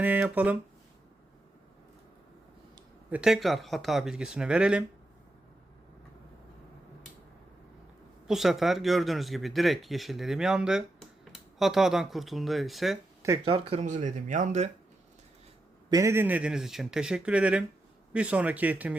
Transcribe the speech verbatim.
yapalım. Ve tekrar hata bilgisini verelim. Bu sefer gördüğünüz gibi direkt yeşil ledim yandı. Hatadan kurtulduğunda ise tekrar kırmızı ledim yandı. Beni dinlediğiniz için teşekkür ederim. Bir sonraki eğitim